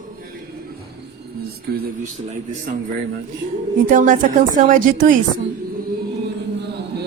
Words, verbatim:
Então nessa canção é dito isso.